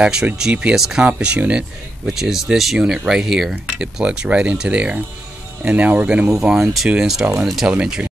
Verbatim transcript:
actual G P S compass unit, which is this unit right here. It plugs right into there. And now we're going to move on to installing the telemetry.